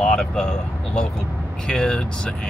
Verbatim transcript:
A lot of the local kids and